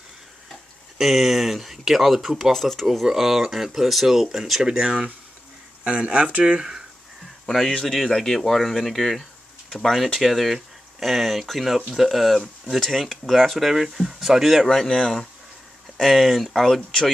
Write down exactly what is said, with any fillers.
and get all the poop off left overall, and put soap and scrub it down. And then after, what I usually do is I get water and vinegar, combine it together, and clean up the uh, the tank glass, whatever. So I'll do that right now, and I'll show you